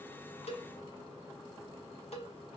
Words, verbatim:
(no speech)